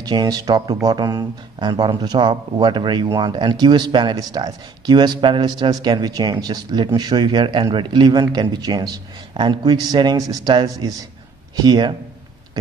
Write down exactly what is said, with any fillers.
change top to bottom and bottom to top, whatever you want. And Q S panel styles, Q S panel styles can be changed. Just let me show you here. Android eleven can be changed, and quick settings styles is here.